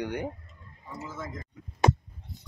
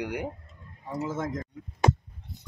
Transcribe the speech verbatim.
அவங்கள தான் கேட்கணும்.